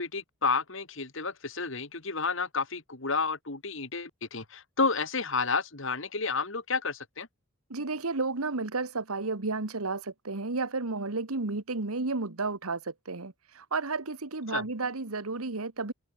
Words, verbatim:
बेटी पार्क में खेलते वक्त फिसल गई क्योंकि वहां ना काफी कूड़ा और टूटी ईंटें भी थी। तो ऐसे हालात सुधारने के लिए आम लोग क्या कर सकते हैं? जी देखिए, लोग ना मिलकर सफाई अभियान चला सकते हैं या फिर मोहल्ले की मीटिंग में ये मुद्दा उठा सकते हैं। और हर किसी की अच्छा। भागीदारी जरूरी है, तभी